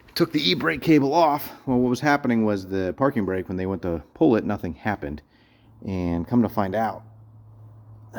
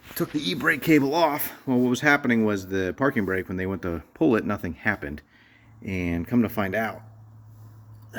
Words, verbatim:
took the e-brake cable off. Well, what was happening was the parking brake, when they went to pull it, nothing happened. And come to find out,